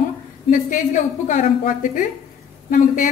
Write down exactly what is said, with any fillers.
இந்த ஸ்டேஜ்ல உப்பு காரம் பார்த்துட்டு நமக்கு தேவை